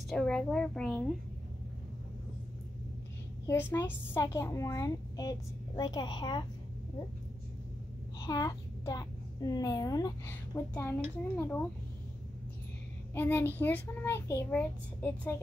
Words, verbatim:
Just a regular ring. Here's my second one. It's like a half, half moon with diamonds in the middle. And then here's one of my favorites. It's like